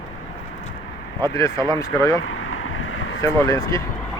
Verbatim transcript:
Адрес Аламівський район, село Ленський.